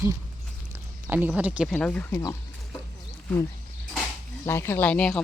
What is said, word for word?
อันนี้ก็พอจะเก็บให้เราอยู่พี่น้องหลายคักหลายแน่เขา